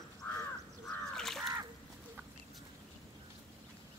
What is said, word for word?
(no speech)